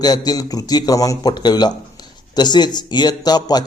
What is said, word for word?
यातील तृतीय क्रमांक पटकाविला. तसेच इयत्ता पाच